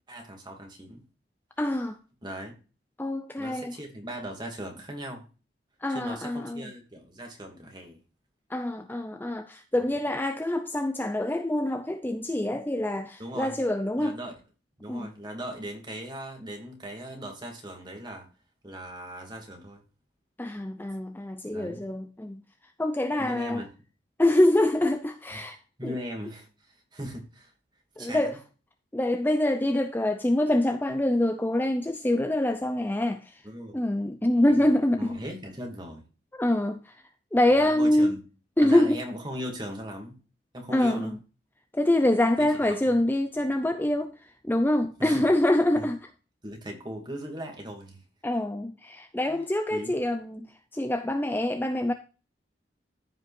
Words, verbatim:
ba tháng sáu tháng chín. À, Đấy, ok. nó sẽ chia thành ba đợt ra trường khác nhau, À, chứ nó sẽ không à, chia kiểu ra trường kiểu hè. à, à, à. Giống như là ai cứ học xong trả nợ hết môn, học hết tín chỉ ấy thì là Đúng ra rồi, trường đúng là không? đợi, Ừ. đúng rồi, là đợi đến cái ờ, đến cái ờ, đợt ra trường đấy là là ra trường thôi. À, à, à, chị hiểu Đấy, rồi. Ừ. Không thế như là em là như em đấy, chán. đấy bây giờ đi được uh, chín mươi phần trăm quãng đường rồi, cố lên chút xíu nữa thôi là xong à. Đúng rồi, Ừ. mỏi hết cả chân rồi. Ờ, đấy Mà môi um... trường, thật ra là em cũng không yêu trường cho lắm, em không yêu Ờ, nữa. thế thì phải ráng Cái ra trường khỏi học, trường đi cho nó bớt yêu, đúng không? đúng rồi, cứ thầy cô cứ giữ lại thôi. Ờ, đấy hôm trước ấy Tí chị ừm, chị gặp ba mẹ ba mẹ